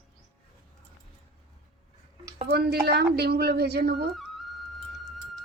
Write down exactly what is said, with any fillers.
লবণ দিলাম, ডিমগুলো ভেজে নেব।